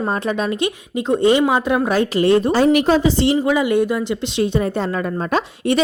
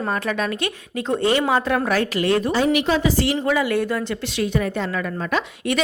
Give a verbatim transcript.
మాట్లాడడానికి నీకు ఏ మాత్రం రైట్ లేదు అండ్ నీకు అంత సీన్ కూడా లేదు అని చెప్పి శ్రీజన్ అయితే అన్నాడు అనమాట. ఇదే